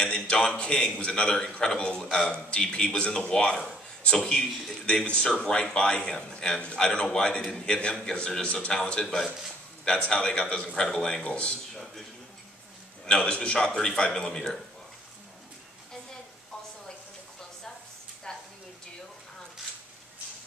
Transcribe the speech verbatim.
And then Don King, who's another incredible um, D P, was in the water. So he, they would surf right by him. And I don't know why they didn't hit him, because they're just so talented, but that's how they got those incredible angles. No, this was shot thirty-five millimeter. And then also, like, for the close-ups that we would do, um,